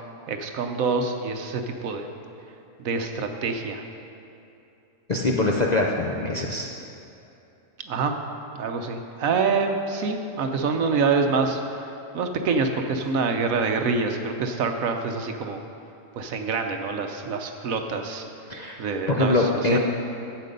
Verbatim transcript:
equis com dos y es ese tipo de, de estrategia. Es tipo el StarCraft, me dices. Ajá, algo así. Eh, sí, aunque son unidades más, más pequeñas porque es una guerra de guerrillas. Creo que StarCraft es así como, pues en grande, ¿no? Las, las flotas de... Por ejemplo, en,